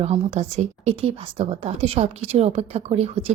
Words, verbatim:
রহমত আছে, এটি বাস্তবতা। তো সবকিছুর অপেক্ষা করে হচ্ছে